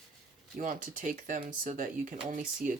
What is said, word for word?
You want to take them so that you can only see a